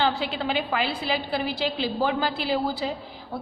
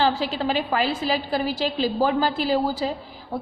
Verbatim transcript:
આવશે કે તમારે ફાઇલ સિલેક્ટ કરવી છે, ક્લિપબોર્ડમાંથી લેવું છે.